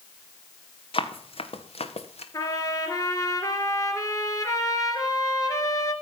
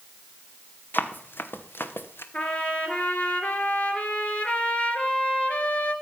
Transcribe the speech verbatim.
(no speech)